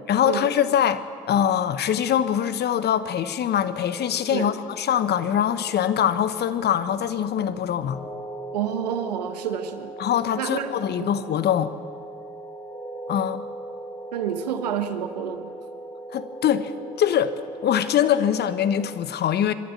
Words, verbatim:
然后他是在呃，实习生不是最后都要培训嘛？你培训七天以后才对，能上岗，就是然后选岗，然后分岗，然后再进行后面的步骤嘛。哦哦，是的，是的。然后他最那那后的一个活动，嗯，那你策划了什么活动？他对，就是我真的很想跟你吐槽，因为